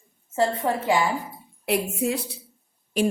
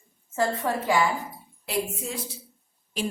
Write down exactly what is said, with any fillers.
sulfur can exist